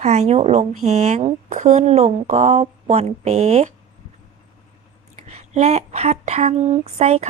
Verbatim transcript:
พายุลมแห้งคลื่นลมก็ป่วนเป๋และพัดทั้งไส้ข